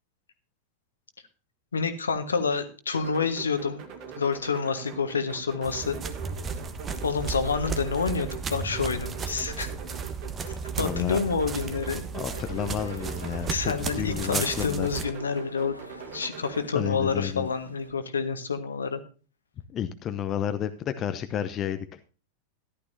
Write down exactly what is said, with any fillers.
Minik kankala turnuva izliyordum. LoL turnuvası, League of Legends turnuvası. Oğlum zamanında ne oynuyorduk lan şu oyunu biz? Hatırlıyor musun o günleri? Hatırlamadım ya. Senden ilk başladığımız günler bile o kafe turnuvaları aynen, aynen. falan, League of Legends turnuvaları. İlk turnuvalarda hep bir de karşı karşıyaydık.